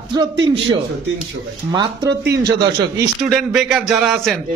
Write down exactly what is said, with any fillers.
মাত্র তিনশো মাত্র তিনশো দর্শক স্টুডেন্ট বেকার যারা আছেন